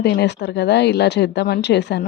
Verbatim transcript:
తినేస్తారు కదా, ఇలా చేద్దామని చేశాను.